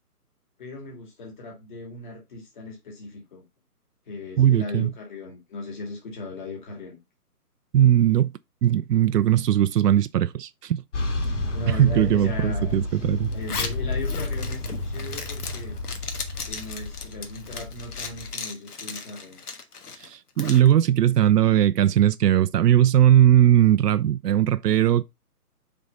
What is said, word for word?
pero me gusta el trap de un artista en específico, que es Uy, ¿de Eladio quién? Carrión. No sé si has escuchado a Eladio Carrión. Mm, Nope. Mm, Creo que nuestros gustos van disparejos. No, Creo que Eladio, o va por ese sea, tienes que traer. eh, Eladio Carrión es chévere porque eh, no es, o sea, es un trap no tan, como dices tú, bizarro. Luego, si quieres, te mando eh, canciones que me gustan. A mí me gusta un rap, eh, un rapero